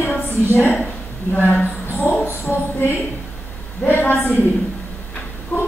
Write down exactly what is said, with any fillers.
l'oxygène, il va être transporté vers la cellule.